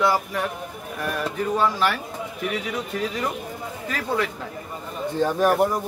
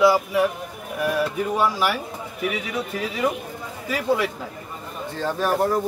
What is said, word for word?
আপনার zero one nine three zero three zero triple eight nine. জি আমি আবারও